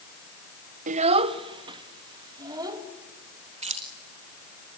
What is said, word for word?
Hello? Hello?